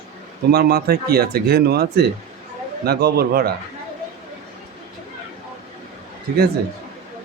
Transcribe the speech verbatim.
তোমার মাথায় কি আছে? ঘেনু আছে না গোবর ভরা? ঠিক আছে।